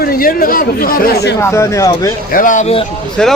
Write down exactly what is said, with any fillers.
Yerli karpuzu kardeşim. Bir saniye abi. Gel abi. Selam.